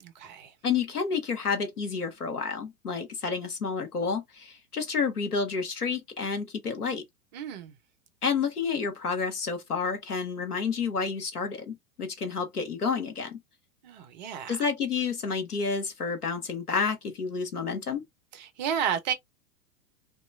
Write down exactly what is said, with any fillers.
Okay. And you can make your habit easier for a while, like setting a smaller goal, just to rebuild your streak and keep it light. Mm. And looking at your progress so far can remind you why you started, which can help get you going again. Oh, yeah. Does that give you some ideas for bouncing back if you lose momentum? Yeah. Thank